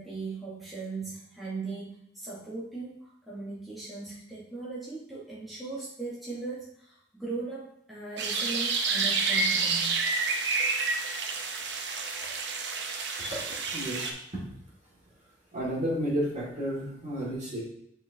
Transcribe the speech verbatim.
the options and the supportive communications technology to ensure their children's grown up uh, resilient and confident. Yes. Another major factor uh, is safety.